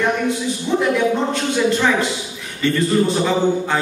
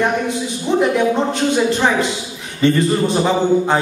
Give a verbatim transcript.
It's good that they have not chosen tribes. Ni vizuri kwa sababu